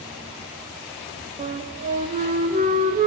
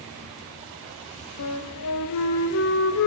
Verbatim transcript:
(no speech)